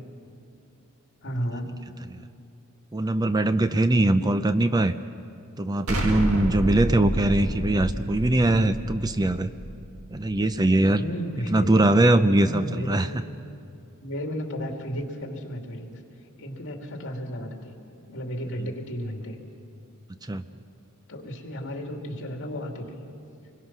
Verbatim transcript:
हाँ पता हाँ। नहीं क्या था यार। फोन नंबर मैडम के थे नहीं, हम कॉल कर नहीं पाए। तो वहां पे प्यून जो मिले थे वो कह रहे हैं कि भाई आज तो कोई भी नहीं आया है, तुम किस लिए आ गए। मैंने ये सही है यार, नहीं इतना दूर आ गए अब ये सब चल रहा है। मेरे मतलब पता है फिजिक्स केमिस्ट्री मैथमेटिक्स इन तीनों एक्स्ट्रा क्लासेस लगाते थे, मतलब एक एक घंटे की तीन घंटे। अच्छा। तो इसलिए हमारे जो टीचर है ना वो आते थे,